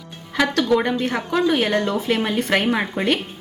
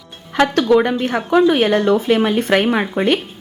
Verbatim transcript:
ಹತ್ತು ಗೋಡಂಬಿ ಹಾಕ್ಕೊಂಡು ಎಲ್ಲ ಲೋ ಫ್ಲೇಮಲ್ಲಿ ಫ್ರೈ ಮಾಡ್ಕೊಳ್ಳಿ.